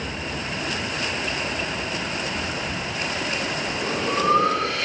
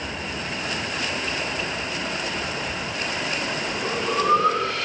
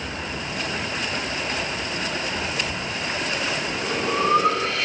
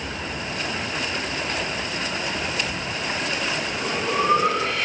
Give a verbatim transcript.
(no speech)